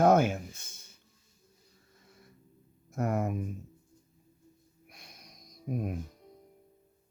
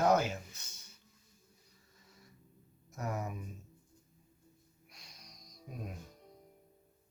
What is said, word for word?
Italians. Um, hmm.